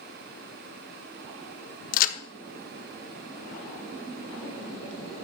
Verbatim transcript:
(no speech)